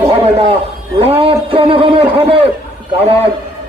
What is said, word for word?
হবে না, লাভ জনগণের হবে। কারণ